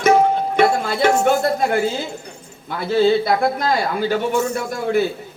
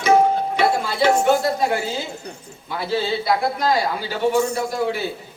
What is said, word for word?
आता माझ्या उठवतात ना घरी माझे हे टाकत नाही आम्ही डबं भरून ठेवतो एवढे